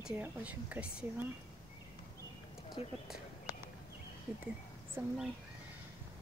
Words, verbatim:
Где очень красиво. Такие вот виды за мной.